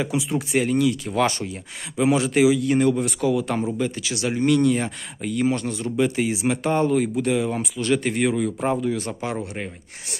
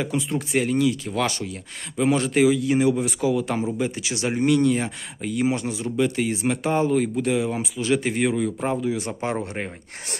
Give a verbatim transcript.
Конструкція лінійки вашої, ви можете її не обов'язково там робити чи з алюмінія, її можна зробити із металу і буде вам служити вірою, правдою за пару гривень.